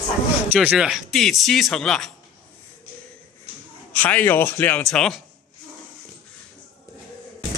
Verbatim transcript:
这是第七层了，还有两层。